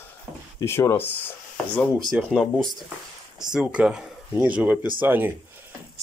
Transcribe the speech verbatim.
Еще раз зову всех на буст. Ссылка ниже в описании.